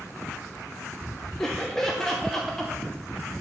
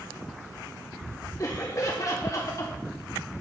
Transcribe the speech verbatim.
(no speech)